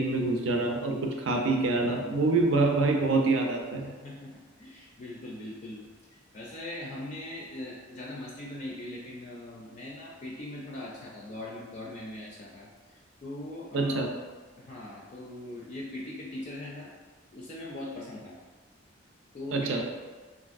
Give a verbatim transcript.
में घुस जाना और कुछ खा पी के आना, वो भी भ- भाई बहुत याद आता है। बिल्कुल, बिल्कुल। वैसे हमने अ, ज़्यादा मस्ती तो नहीं की, लेकिन अ, मैं ना पीटी में थोड़ा अच्छा था, दौड़ में दौड़ में मैं अच्छा था। तो अच्छा। अ, हाँ, तो ये पीटी के टीचर है ना, उसे मैं बहुत पसंद था। तो अच्छा।